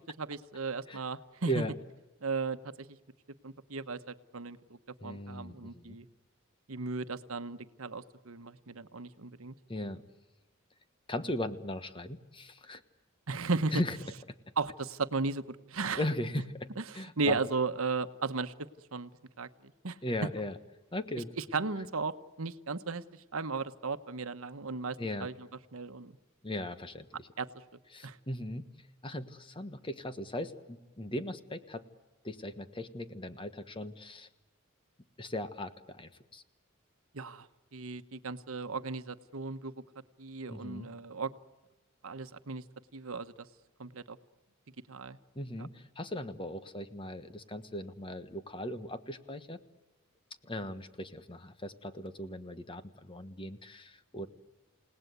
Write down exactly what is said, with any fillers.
Beobachtet habe ich's, äh, erst mal, Ja. äh, tatsächlich mit Stift und Papier, weil's halt schon in gedruckter Form kam Mhm, und mhm. die die Mühe, das dann digital auszufüllen, mache ich mir dann auch nicht unbedingt. Ja. Kannst du überhaupt noch schreiben? Ach, das hat noch nie so gut geklappt. Okay. Ne, Wa also, äh also, meine Schrift ist schon 'n bisschen krakelig. Ja, ja. Ich Okay. ich kann zwar auch nicht ganz so hässlich schreiben, aber das dauert bei mir dann lang und meistens schreibe Ja. ich einfach schnell und Ja, A verständlich. Ärzteschrift. Mhm. Ach, interessant. Okay, krass. Das heißt, in in dem Aspekt hat dich, sage ich mal, Technik in deinem Alltag schon sehr arg beeinflusst? Ja, die die ganze Organisation, Bürokratie und, Mhm. äh, Org alles Administrative, also, das komplett auf digital, ja. Mhm. Hast du dann aber auch, sage ich mal, das Ganze noch mal lokal irgendwo abgespeichert? Ähm, sprich auf 'ner Festplatte oder so, wenn mal die Daten verloren gehen, od